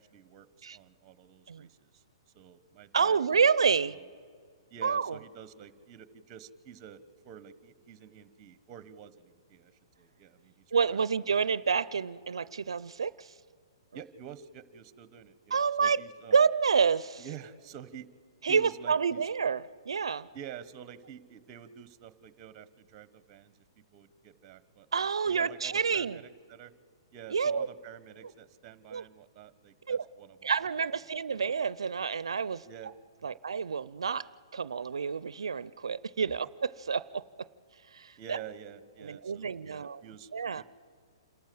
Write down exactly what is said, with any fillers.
actually works on all of those Mhm. races. So my dad, Oh, really? yeah, so he Oh. does like you know, he just he's a for like E he's an E M T or he was an E M T, I should say. Yeah, I mean he's Wa retired was he now, doing but it back in in, like, two thousand six? Or yeah, he was. Yeah, he was still doing it. Yeah, Oh so he's my um goodness! yeah, so he he He was was like probably he's there. Yeah. yeah, so like he they would do stuff like they would have to drive the vans if people would get back, but like Oh, you know, you're like all the kidding! paramedics that are yeah, Yeah. so all the paramedics that stand by and whatnot, like that's one of them. I So remember seeing the vans and I and I was yeah. like, "I will not come all the way over here and quit," you know? So, that's Yeah, yeah, yeah. So amazing yeah, though. he was Yeah. he